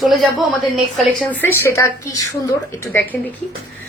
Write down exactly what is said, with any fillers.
চলে যাব আমাদের নেক্সট কালেকশনসে। সেটা কি সুন্দর একটু দেখেন দেখি।